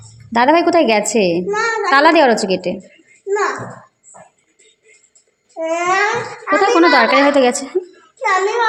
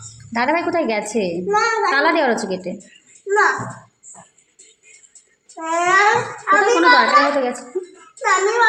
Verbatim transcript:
দাদাভাই কোথায় গেছে? তালা দেওয়ার হচ্ছে গেটে না, কোথায় কোনো দরকারে হয়তো গেছে।